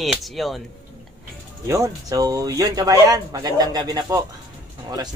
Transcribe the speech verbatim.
It's yun. Yun. So, yun kabayan. Magandang gabi na po. Ang oras